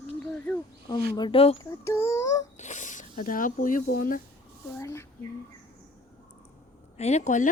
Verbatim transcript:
അമ്പടോ അതാ പോയി പോന്ന അതിനെ കൊല്ല